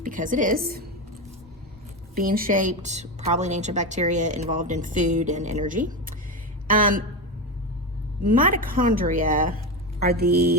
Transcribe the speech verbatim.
because it is, bean-shaped, probably an ancient bacteria involved in food and energy. Um, mitochondria are the